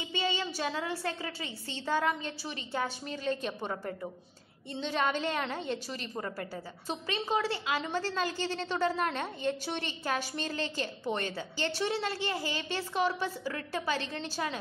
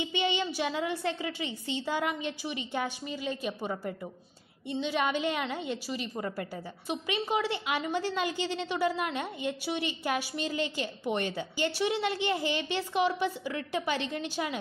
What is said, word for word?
C P I M general secretary Sitaram Yechury കാശ്മീരിലേക്ക് പുറപ്പെട്ടു. ഇന്നു രാവിലെയാണ് യെച്ചൂരി പുറപ്പെട്ടത്. സുപ്രീം കോടതി അനുമതി നൽകിയതിനെ തുടർന്നാണ് യെച്ചൂരി കാശ്മീരിലേക്ക് പോയത്. യെച്ചൂരി നൽകിയ ഹേബിയസ് കോർപ്പസ് റിട്ട് പരിഗണിച്ചാണ്